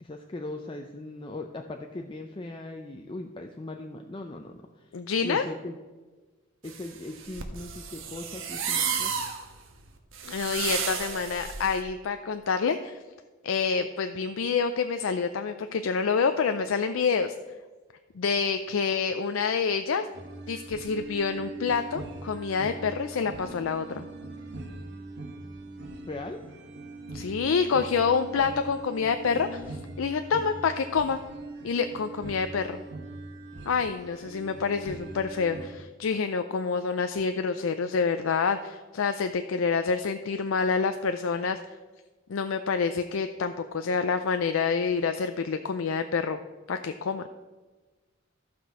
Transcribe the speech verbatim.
Es asquerosa, es, no, aparte que es bien fea y, uy, parece un mal animal. No, no, no, no. Y ¿Gina? eso que ese, el chismes y qué cosas, y sí, no. No, y esta semana ahí para contarle, eh, pues vi un video que me salió también porque yo no lo veo, pero me salen videos de que una de ellas dice que sirvió en un plato comida de perro y se la pasó a la otra. ¿Real? Sí, cogió un plato con comida de perro y le dijo, toma, para que coma. Y le, con comida de perro. Ay, no sé si me pareció súper feo. Yo dije, no, ¿cómo son así de groseros, de verdad? O sea, se te querer hacer sentir mal a las personas. No me parece que tampoco sea la manera de ir a servirle comida de perro para que coma.